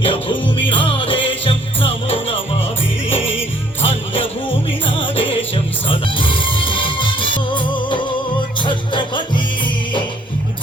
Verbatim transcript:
భూమి నా దేశం నమో నమామి ధన్య భూమి నా దేశం సదా ఛత్రపతి